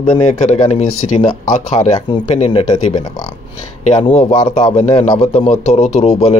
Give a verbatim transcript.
වර්ධනය කරගනිමින් සිටින ආකාරයක් පෙනෙන්නට තිබෙනවා. ඒ අනුව වාර්තා වන නවතම තොරතුරු වල